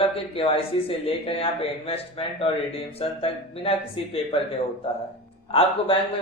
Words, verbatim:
के केवाईसी से लेकर यहाँ पे इन्वेस्टमेंट और रिडीम्पशन तक बिना किसी पेपर के होता है। आपको बैंक में